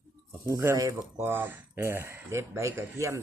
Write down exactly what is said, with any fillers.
บักหุ้งเครื่องใส่บักกอกเออเด็ดใบกระเทียม